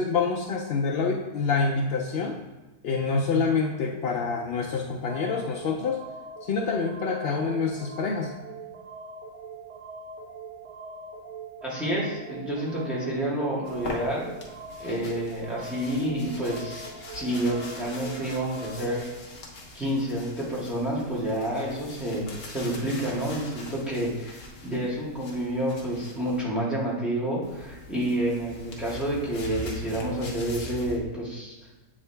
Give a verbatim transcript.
Vamos a extender la, la invitación eh, no solamente para nuestros compañeros, nosotros, sino también para cada una de nuestras parejas. Así es, yo siento que sería lo, lo ideal. Eh, así, pues, si realmente íbamos a hacer quince, veinte personas, pues ya eso se, se duplica, ¿no? Siento que ya es un convivio pues mucho más llamativo, y en el caso de que decidiéramos hacer ese, pues,